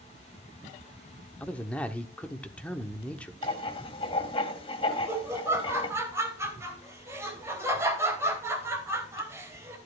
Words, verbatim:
Other than that, he couldn't determine the nature of it.